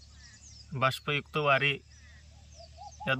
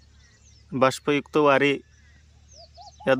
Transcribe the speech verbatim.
बाष्पयुक्त वारे या